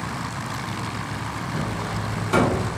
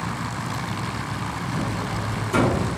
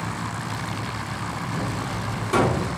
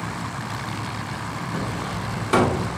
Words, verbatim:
(no speech)